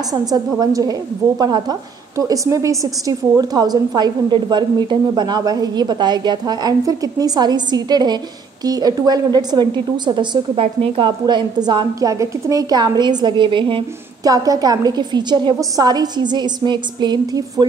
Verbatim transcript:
संसद भवन जो है वो पढ़ा था, तो इसमें भी sixty four thousand five hundred वर्ग मीटर में बना हुआ है, ये बताया गया था। एंड फिर कितनी सारी सीटेड हैं कि ट्वेल्व सेवेंटी टू सदस्यों के बैठने का पूरा इंतज़ाम किया गया, कितने कैमरेज लगे हुए हैं, क्या क्या कैमरे के फीचर है, वो सारी चीज़ें इसमें एक्सप्लेन थी फुल